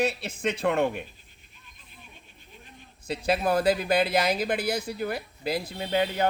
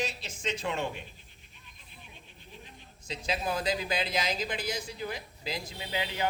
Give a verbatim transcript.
इससे छोड़ोगे। शिक्षक महोदय भी बैठ जाएंगे बढ़िया से, जो है बेंच में बैठ जाओ।